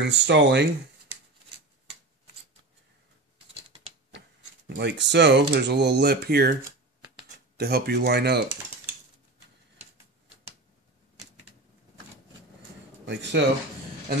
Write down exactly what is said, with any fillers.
installing like so. There's a little lip here to help you line up like so. And